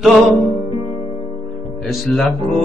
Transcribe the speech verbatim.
es la cosa.